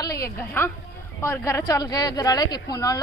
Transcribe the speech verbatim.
ये घर और घर चल गए घर वाले के फोन